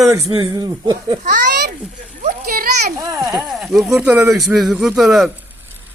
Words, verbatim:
Ekspedisyon bu. Hayır, bu tren. Bu kurtaran ekspedisyon, kurtaran.